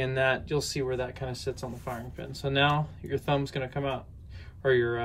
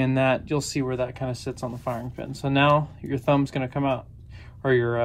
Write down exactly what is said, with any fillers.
And that, you'll see where that kind of sits on the firing pin. So now your thumb's going to come out, or your